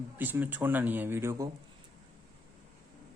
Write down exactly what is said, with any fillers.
बीच में छोड़ना नहीं है वीडियो को।